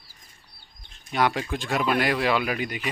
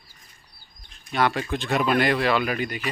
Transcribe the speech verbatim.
यहाँ पे कुछ घर बने हुए ऑलरेडी देखिए।